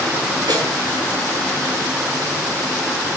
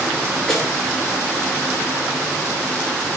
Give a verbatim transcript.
(no speech)